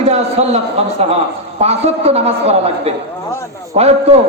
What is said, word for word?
পাঁচ ওয়াক্ত নামাজ পড়া লাগবে। কয় ওয়াক্ত?